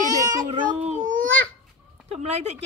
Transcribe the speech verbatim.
Nek guru. Thầm lay